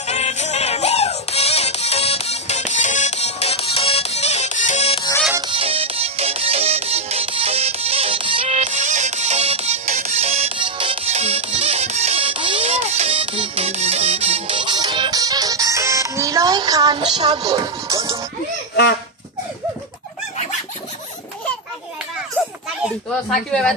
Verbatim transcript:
নিলয় খান সাগর তো সাকিব